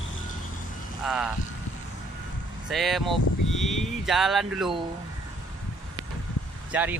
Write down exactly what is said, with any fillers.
Ah, saya mau pergi jalan dulu, cari